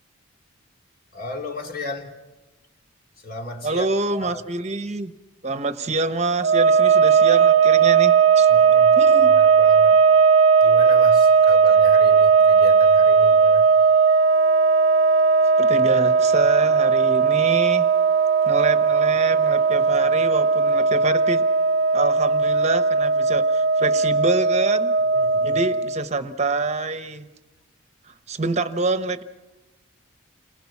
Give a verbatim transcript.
Halo Mas Rian, selamat Halo siang. Mas Willy, selamat siang Mas. Ya di sini sudah siang akhirnya nih. Mm-mm, benar banget. Gimana Mas kabarnya hari ini? Kegiatan hari ini gimana? Seperti biasa hari ini nge-lab nge-lab nge-lab tiap hari walaupun nge-lab tiap hari tapi alhamdulillah karena bisa fleksibel kan. Jadi bisa santai. Sebentar doang nge-lab